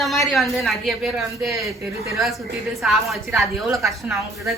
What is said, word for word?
இந்த மாதிரி வந்து நிறைய பேர் வந்து தெரு தெருவா சுத்திட்டு சாபம் வச்சுட்டு அது எவ்வளவு கஷ்டம் அவங்களுக்கு தான்